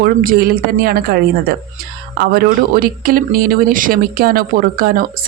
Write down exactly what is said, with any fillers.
ഇപ്പോഴും ജയിലിൽ തന്നെയാണ് കഴിയുന്നത്. അവരോട് ഒരിക്കലും നീനുവിനെ ക്ഷമിക്കാനോ പൊറുക്കാനോ